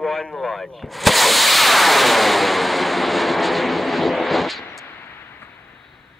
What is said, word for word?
One launch.